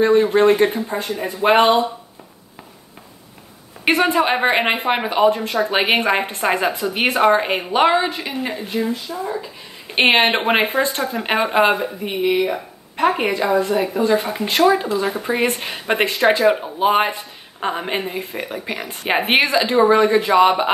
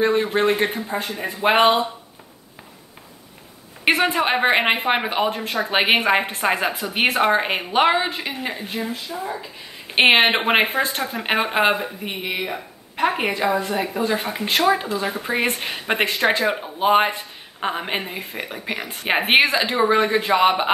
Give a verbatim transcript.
Really, really good compression as well. These ones, however, and I find with all Gymshark leggings, I have to size up. So these are a large in Gymshark. And when I first took them out of the package, I was like, those are fucking short, those are capris, but they stretch out a lot um, and they fit like pants. Yeah, these do a really good job